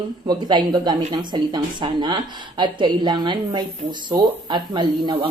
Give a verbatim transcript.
huwag tayong gagamit ng salitang sana at kailangan may puso at malinaw ang